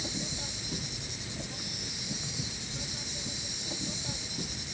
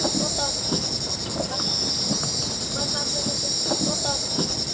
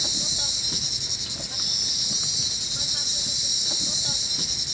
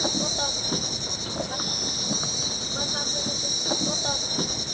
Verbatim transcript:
Foto. Foto.